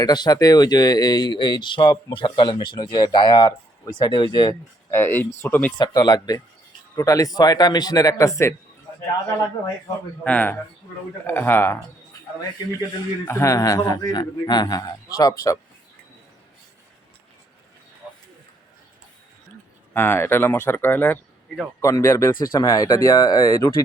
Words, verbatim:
এটার সাথে ওই যে এই এই সব মশার কয়েলের মেশিন, ওই যে ডায়ার, ওই সাইডে ওই যে এই ছোটো মিক্সারটা লাগবে, টোটালি ছয়টা মেশিনের একটা সেট। হ্যাঁ হ্যাঁ হ্যাঁ হ্যাঁ হ্যাঁ হ্যাঁ হ্যাঁ সব সব হ্যাঁ। এটা হলো মশার কয়েলের কনভেয়ার বেল্ট সিস্টেম। হ্যাঁ, এটা দিয়া রুটি